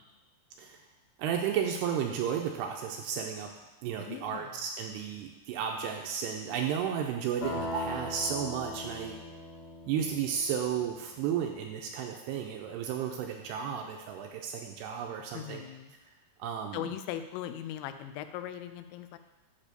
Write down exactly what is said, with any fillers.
And I think I just want to enjoy the process of setting up, you know, the arts and the the objects. And I know I've enjoyed it in the past so much, and I used to be so fluent in this kind of thing. It, it was almost like a job. It felt like a second job or something. Mhm. Um, So when you say fluent, you mean like in decorating and things like